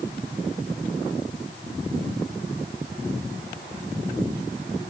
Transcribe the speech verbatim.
(no speech)